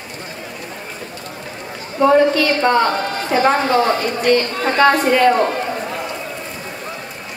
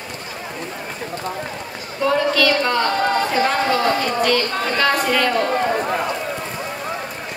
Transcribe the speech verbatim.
ゴールキーパー背番号いち高橋玲央。